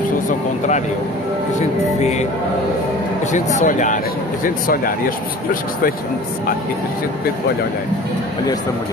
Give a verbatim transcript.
pessoas ao contrário. A gente vê, a gente se olhar, a gente se olhar e as pessoas que estejam necessárias, a gente pensa, olha, olha, olha esta mulher.